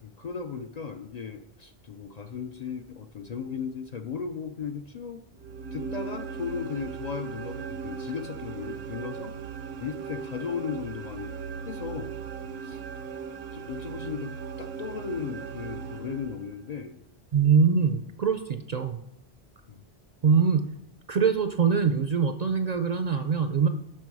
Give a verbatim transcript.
그러다 보니까 이게 누구 가수인지 어떤 제목인지 잘 모르고 그냥 쭉 듣다가 좋으면 그냥 좋아요 눌러서 즐겨찾기로 눌러서 리스트에 가져오는 정도만 해서 여쭤보시니까 딱 떠오르는 그 노래는 없는데 음 그럴 수 있죠. 음 그래서 저는 요즘 어떤 생각을 하나 하면 음악